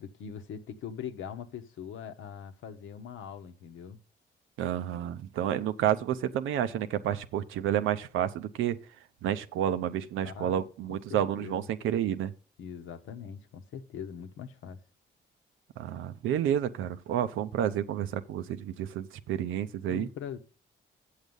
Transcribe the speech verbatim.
do que você ter que obrigar uma pessoa a fazer uma aula, entendeu? Aham. Então, aí, no caso, você também acha, né, que a parte esportiva ela é mais fácil do que na escola, uma vez que na Ah, escola com muitos alunos vão certeza. sem querer ir, né? Exatamente, com certeza, muito mais fácil. Ah, beleza, cara. Ó, foi um prazer conversar com você, dividir essas experiências Foi um aí. prazer.